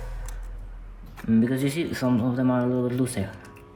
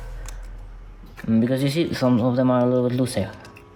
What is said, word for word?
Because you see, some of them are a little bit loose here.